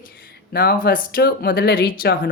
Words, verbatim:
நான் ஃபஸ்ட்டு முதல்ல ரீச் ஆகணும்.